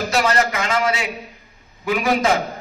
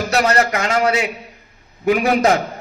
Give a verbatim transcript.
माझ्या कानामध्ये गुणगुणतात.